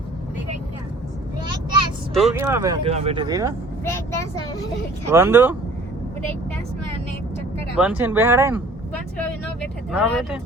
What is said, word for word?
તું કેમાં કેમાં બેઠી હતી ને બ્રેક ડાન્સ બંધુ બ્રેક ડાન્સ માં ને એક ચક્કર બંસીન બેહાડે ને બંસી હવે ન બેઠે ન બેઠે